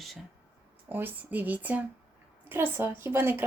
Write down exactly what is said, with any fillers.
Ось, дивіться. Краса, хіба не краса?